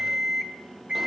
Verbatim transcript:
(no speech)